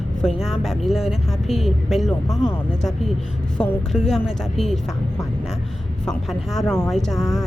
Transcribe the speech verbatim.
สวยงามแบบนี้เลยนะคะพี่เป็นหลวงพ่อหอมนะจ๊ะพี่ทรงเครื่องนะจ๊ะพี่ฝากขวัญนะ สองพันห้าร้อย จ้า